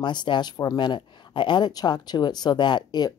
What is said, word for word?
my stash for a minute. I added chalk to it so that it